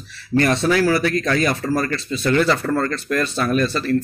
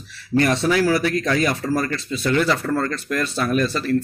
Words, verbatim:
मी असं नाही म्हणत आहे की काही आफ्टर मार्केट सगळेच आफ्टर मार्केट स्पेअर्स चांगले असतात.